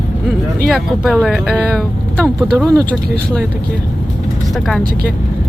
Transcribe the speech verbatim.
Як купили? Там подаруночок йшли такі стаканчики.